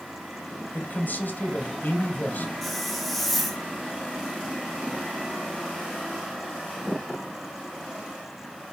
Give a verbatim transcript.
It consisted of eighty vessels.